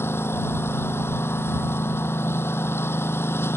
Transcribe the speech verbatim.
(no speech)